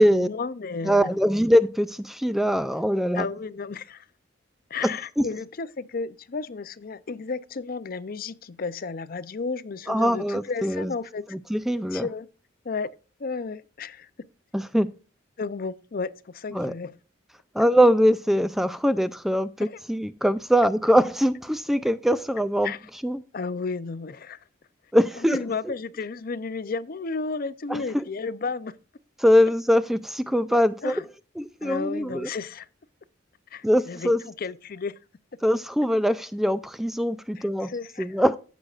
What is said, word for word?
Et Non, mais ah, heu la vilaine petite fille là, oh là Ah là. oui, non mais et le pire, c'est que, tu vois, je me souviens exactement de la musique qui passait à la radio, je me souviens de Oh, toute la c'est scène, en fait. c'est Tu terrible. vois? Ouais, ouais, ouais. Donc bon, ouais, c'est pour ça que Ouais. Ah non, mais c'est c'est affreux d'être, heu, petit comme ça, quoi. De pousser quelqu'un sur un barbecue. Ah oui, non mais oui, je me rappelle, j'étais juste venue lui dire: «Bonjour» et tout et puis elle, bam! Ça ça fait psychopathe. C'est Ah oui, non, mais horrible. c'est ça. Ça Il avait ça tout s calculé. ça se trouve, elle a fini en prison plus tard, C'est tu ça. sais pas.